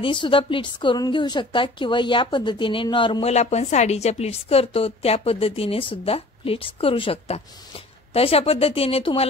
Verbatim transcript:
आधी सुद्धा प्लीट्स करून घेऊ शकता किंवा या पद्धतीने नॉर्मल आपण साडीच्या प्लीट्स करतो त्या पद्धतीने सुद्धा प्लीट्स करू शकता. तशा पद्धतीने तुम्हाला